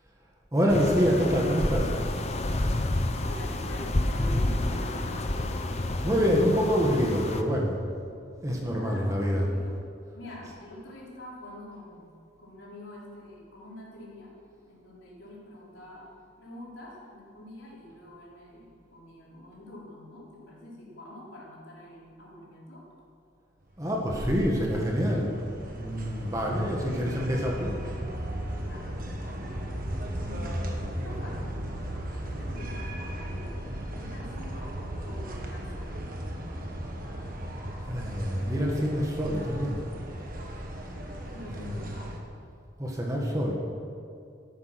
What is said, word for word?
Ahora decía todas las preguntas. Muy bien, un poco aburrido, pero bueno, es normal en la vida. Mira, el otro día estaba jugando con, con un amigo este, con una trivia, en donde yo le preguntaba preguntas, respondía y luego él me respondía como en turnos, ¿no? ¿Te parece si jugamos para matar el aburrimiento? Ah, pues sí, sería genial. Vale, si quieres empieza tú. Ir al cine solo también. O cenar solo.